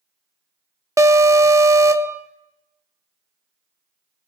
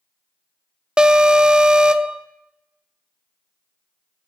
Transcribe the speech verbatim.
(no speech)